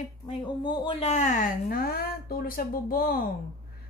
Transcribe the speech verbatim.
May umuulan, na tulo sa bubong.